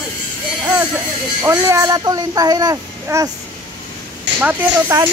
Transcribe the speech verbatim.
Only ala to lintahin na. Yes. Mapiro tani.